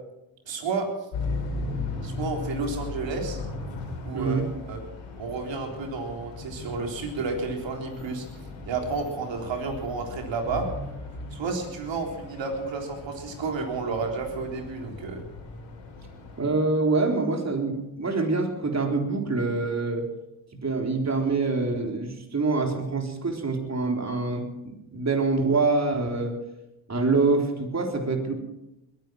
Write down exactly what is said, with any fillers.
soit, soit on fait Los Angeles, où mmh. euh, on revient un peu dans, sur le sud de la Californie plus, et après on prend notre avion pour rentrer de là-bas. Soit si tu veux, on finit la boucle à San Francisco, mais bon, on l'aura déjà fait au début, donc... Euh... Euh, ouais, moi, moi, ça, moi j'aime bien ce côté un peu boucle, euh, qui per, il permet euh, justement à San Francisco, si on se prend un, un bel endroit, euh, un loft ou quoi, ça peut être